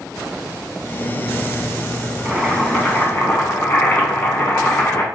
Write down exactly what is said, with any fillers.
(no speech)